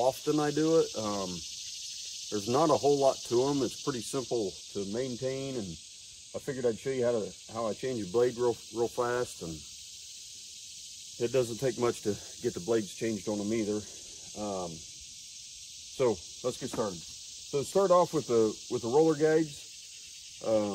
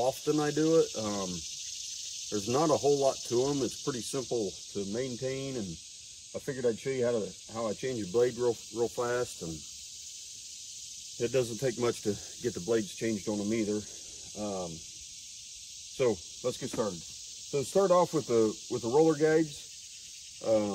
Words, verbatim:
often I do it. Um, there's not a whole lot to them. It's pretty simple to maintain, and I figured I'd show you how to how I change the blade real real fast, and it doesn't take much to get the blades changed on them either. Um, so let's get started. So start off with the with the roller gauge. Um,